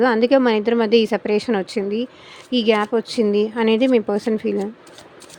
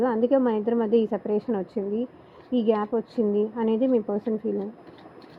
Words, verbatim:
అందుకే మన ఇద్దరి మధ్య ఈ సెపరేషన్ వచ్చింది, ఈ గ్యాప్ వచ్చింది అనేది మీ పర్సన్ ఫీలింగ్.